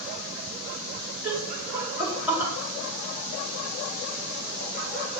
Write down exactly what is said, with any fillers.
(no speech)